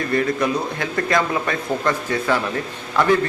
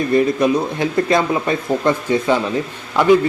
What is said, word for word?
వేడుకలు health క్యాంపులపై focus చేశామని, అవి